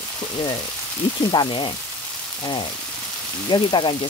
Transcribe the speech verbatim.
예, 익힌 다음에 예, 여기다가 이제